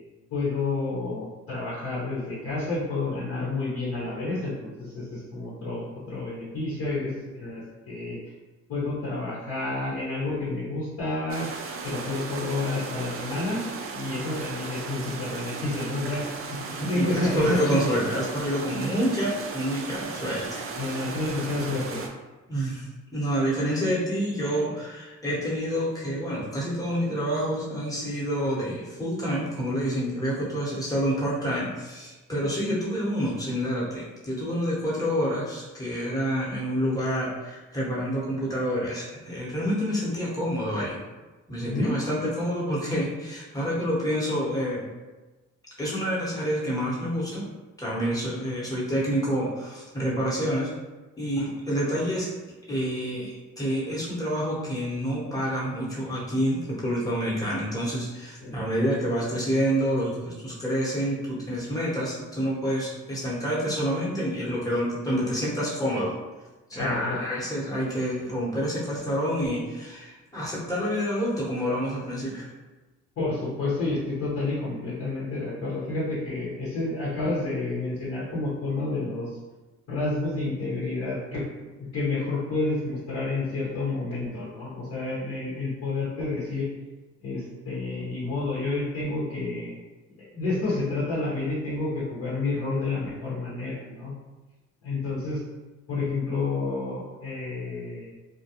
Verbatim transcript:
puedo trabajar desde casa y puedo ganar muy bien a la vez, entonces ese es como otro, otro beneficio. Hay veces en las que puedo trabajar en algo que me gusta, pero solo cuatro horas a la semana, y eso también es un súper beneficio, ¿no? O sea, tengo Esas esa, cosas no son suerte, has corrido con mucha, mucha suerte. demasiada suerte. No, a diferencia de ti, yo he tenido que, bueno, casi todos mis trabajos han sido de full time, como le dicen, que veo que tú has estado en part time, pero sí, yo tuve uno similar a ti. Yo tuve uno de cuatro horas que era en un lugar reparando computadoras. Eh, realmente me sentía cómodo ahí. Me sentía Ujú. bastante cómodo porque ahora que lo pienso, eh, es una de las áreas que más me gusta. También soy, eh, soy técnico en reparaciones y el detalle es eh, que es un trabajo que no paga mucho aquí en República Dominicana. Entonces, a Sí. medida que vas creciendo, los costos crecen, tú tienes metas, tú no puedes estancarte solamente en en lo que donde, donde te sientas cómodo. O Claro, sea, a claro. veces hay que romper ese cascarón y aceptar la vida de adulto, como hablamos al principio. Por supuesto, y estoy total y completamente de acuerdo. Fíjate que ese acabas de mencionar como que uno de los rasgos de integridad que, que mejor puedes mostrar en cierto momento, ¿no? O sea, el, el poderte decir, este, ni modo, yo hoy tengo que, de esto se trata la vida y tengo que jugar mi rol de la mejor manera, ¿no? Entonces, por ejemplo, eh,